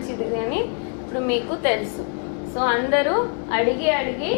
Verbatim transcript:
ఇది అని ఇప్పుడు మీకు తెలుసు. సో అందరూ అడిగి అడిగి